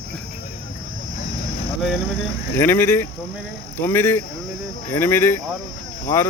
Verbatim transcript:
ఎనిమిది తొమ్మిది తొమ్మిది ఎనిమిది ఆరు